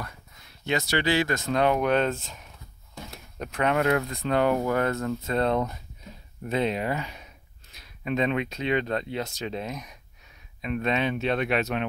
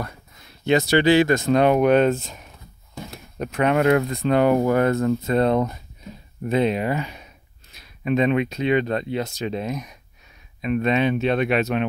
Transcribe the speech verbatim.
Yesterday the snow was, the parameter of the snow was until there, and then we cleared that yesterday, and then the other guys went away.